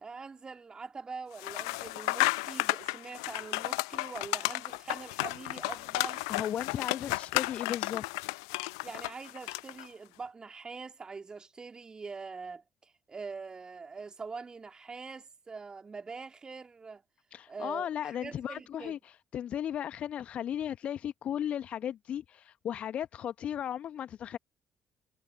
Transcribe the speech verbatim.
انزل عتبة ولا انزل المصري؟ سمعت عن المصري ولا انزل خان الخليلي افضل؟ هو انت عايزه تشتري ايه بالظبط؟ يعني عايزه اشتري اطباق نحاس، عايزه اشتري آه، آه، صواني نحاس، آه، مباخر، اه آه، لا، ده حاجات انت بقى زي كده. تروحي تنزلي بقى خان الخليلي، هتلاقي فيه كل الحاجات دي وحاجات خطيرة عمرك ما تتخيلي.